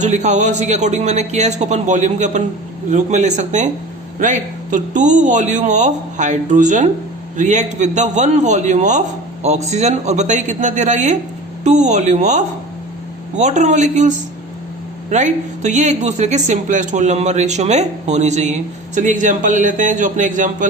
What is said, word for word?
जो लिखा हुआ है उसी के अकॉर्डिंग मैंने किया है, इसको अपन वॉल्यूम के अपन रूप में ले सकते हैं, राइट। तो to volume of hydrogen react with the one volume of oxygen, और बताइए कितना दे रहा है ये, to volume of water molecules, right. तो ये एक दूसरे के सिंपलेस्ट होल नंबर रेशियो में होनी चाहिए। चलिए एग्जांपल ले लेते हैं, जो अपने एग्जांपल